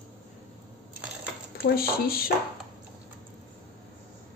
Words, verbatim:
Pois xixa.